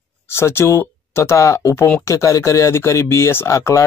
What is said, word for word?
सचिव तथा उपमुख्य कार्यकारी अधिकारी बी एस आकलाट